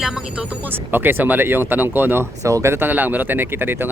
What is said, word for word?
lamang ito tungkol sa... Okay, so mali yung tanong ko, no? So ganito na lang, meron tayo nakikita dito